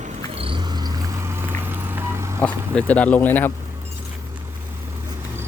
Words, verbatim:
อ๋อเดี๋ยวจะดันลงเลยนะครับ